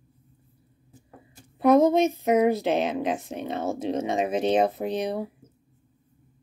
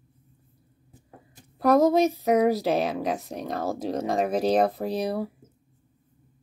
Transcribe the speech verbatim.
Probably Thursday, I'm guessing. I'll do another video for you.